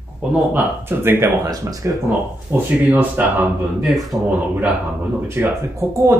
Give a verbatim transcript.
ここの、まあ、ちょっと前回もお話しましたけど、このお尻の下半分で太ももの裏半分の内側ですね。ここを